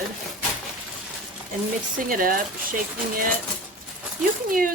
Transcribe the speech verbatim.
and mixing it up, shaking it. You can use